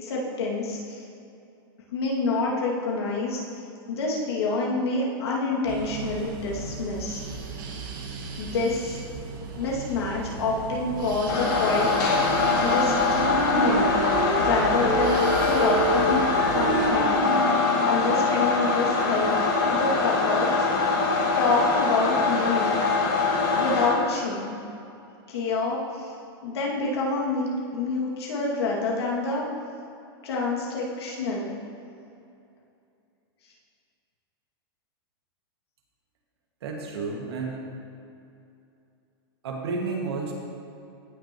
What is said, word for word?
acceptance may not recognize this fear and may unintentionally dismiss. This mismatch often causes a quiet disagreement rather than to open conflict. Understanding this helps the couples talk about healing without shame. Care then become a mu- mutual rather than the transactional. That's true. And upbringing also